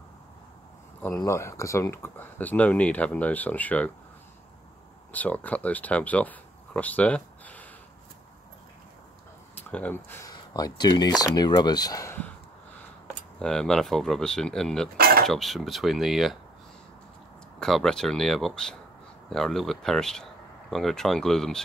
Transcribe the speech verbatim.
on a knife, because there's no need having those on show. So I'll cut those tabs off across there. Um, I do need some new rubbers, uh, manifold rubbers in, in the jobs in between the uh, carburettor and the airbox. They are a little bit perished. I'm going to try and glue them